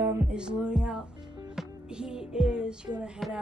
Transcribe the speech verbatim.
Um, is loading out. He is gonna head out.